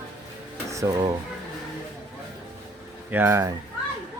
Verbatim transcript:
So, yan.